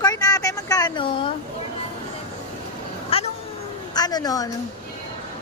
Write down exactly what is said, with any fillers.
Corn ate, magkano? Anong, ano nun?